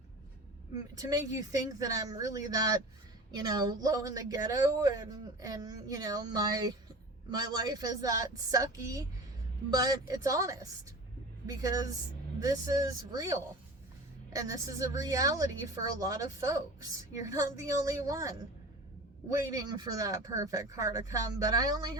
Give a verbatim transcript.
to make you think that I'm really that, you know, low in the ghetto and, and, you know, my, my life is that sucky, but it's honest because this is real and this is a reality for a lot of folks. You're not the only one waiting for that perfect car to come, but I only